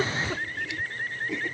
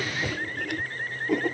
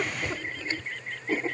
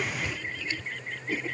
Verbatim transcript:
(no speech)